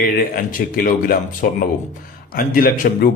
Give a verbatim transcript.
ഏഴ് അഞ്ച് കിലോഗ്രാം സ്വർണവും അഞ്ച് ലക്ഷം രൂപ